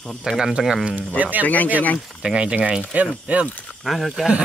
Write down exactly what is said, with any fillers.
Cengan cengan. Cengan cengan. Cengan cengan. Em em. Ah,